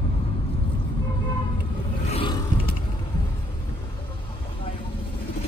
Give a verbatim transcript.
(no speech)